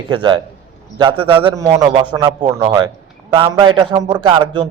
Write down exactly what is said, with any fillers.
রেখে যায়, যাতে তাদের মনোবাসনা পূর্ণ হয়। তা আমরা এটা সম্পর্কে আরেকজন